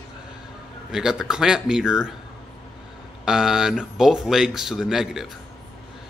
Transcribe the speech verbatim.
I got the clamp meter on both legs to the negative.